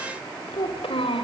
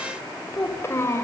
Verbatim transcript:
Pourquoi?